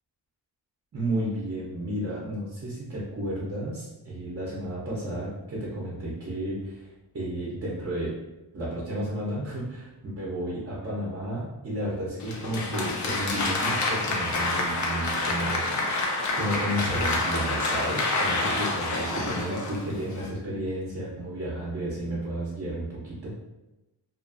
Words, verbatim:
Muy bien, mira, no sé si te acuerdas, eh, la semana pasada que te comenté que eh, dentro de la próxima semana me voy a Panamá y la verdad es que como que es un dilema porque no sé muy bien cómo, cómo comenzar el viaje, ¿sabes? No sé si de pronto tú que eres tú que tienes más experiencia como viajando y así me puedas guiar un poquito.